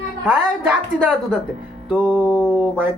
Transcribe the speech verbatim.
হ্যাঁ যাচ্ছি দাঁড়া দুধাতে তো